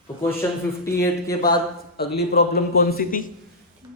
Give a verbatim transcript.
तो क्वेश्चन अट्ठावन के बाद अगली प्रॉब्लम कौन सी थी?